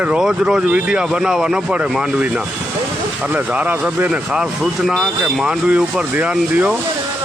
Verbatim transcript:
રોજ રોજ વિડિયા બનાવવા ન પડે માંડવીના, એટલે ધારાસભ્યને ખાસ સૂચના કે માંડવી ઉપર ધ્યાન દો